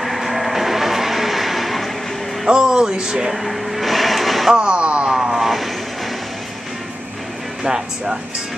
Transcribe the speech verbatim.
Holy shit. Aww. That sucked.